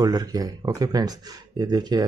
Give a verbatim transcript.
Shoulder किया है। Okay friends, ये देखिए